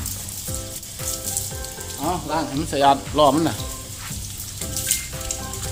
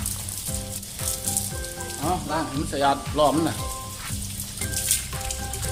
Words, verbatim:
อ๋อล้างให้มันสะอาดรอบมันน่ะ